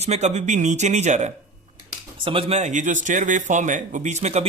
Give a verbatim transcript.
में कभी भी नीचे नहीं जा रहा है, समझ में आया? ये जो स्टेयर वेव फॉर्म है वो बीच में कभी